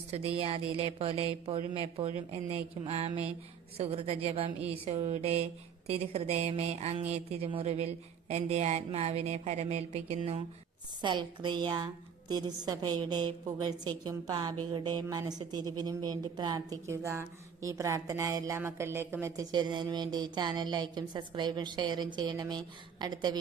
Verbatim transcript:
സ്തുതി ആദിയിലെ പോലെ എപ്പോഴും എപ്പോഴും എന്നേക്കും ആമേൻ. സുഹൃത ജപം. ഈശോയുടെ തിരുഹൃദയമേ, അങ്ങേ തിരുമുറിവിൽ എൻ്റെ ആത്മാവിനെ ഫലമേൽപ്പിക്കുന്നു. സൽക്രിയ. തിരുസഭയുടെ പുകഴ്ചയ്ക്കും പാപികളുടെ മനസ്സ് തിരിവിനും വേണ്ടി പ്രാർത്ഥിക്കുക. ഈ പ്രാർത്ഥന എല്ലാ മക്കളിലേക്കും എത്തിച്ചേരുന്നതിന് വേണ്ടി ചാനൽ ലൈക്കും സബ്സ്ക്രൈബും ഷെയറും ചെയ്യണമേ. അടുത്ത